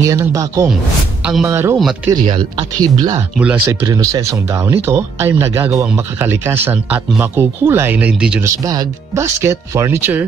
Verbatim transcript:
Yan ng bakong. Ang mga raw material at hibla mula sa iprinosesong dahon nito ay nagagawang makakalikasan at makukulay na indigenous bag, basket, furniture,